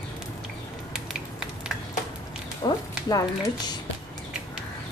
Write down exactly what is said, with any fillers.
और लाल मिर्च।